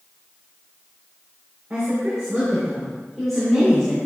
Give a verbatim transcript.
As the prince looked at them, he was amazed at